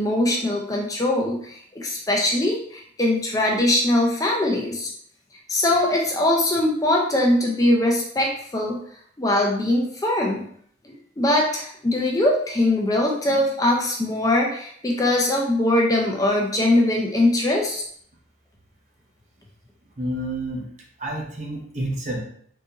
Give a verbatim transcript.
emotional control, especially in traditional families. So it's also important to be respectful while being firm. But do you think relatives ask more because of boredom or genuine interest? Hmm, I think it's a